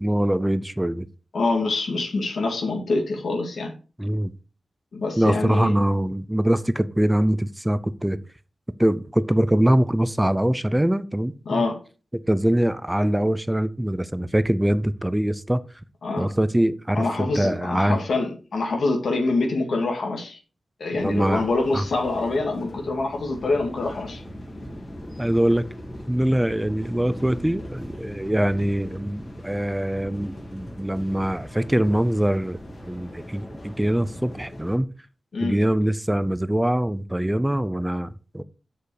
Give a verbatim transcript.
اه لا، بعيد شوية دي. اه مش مش مش في نفس منطقتي خالص يعني. مم. بس لا الصراحة يعني. أنا مدرستي كانت بعيدة عني تلت ساعة. كنت كنت كنت بركب لها ميكروباص على أول شارعنا، تمام. اه بتنزلني على أول شارع المدرسة. أنا فاكر بجد الطريق يا اسطى. خلاص اه دلوقتي انا عارف أنت حافظ انا عارف. حرفيا انا حافظ الطريق من بيتي، ممكن اروح مشي. يعني لو انا مع بقول لك نص ساعه بالعربيه، لا من كتر ما انا حافظ الطريق انا ممكن اروح مشي. عايز أقول لك إن أنا يعني لغاية دلوقتي يعني آم، لما فاكر منظر الجنينة الصبح، تمام. امم. الجنينة لسه مزروعة ومطينة، وأنا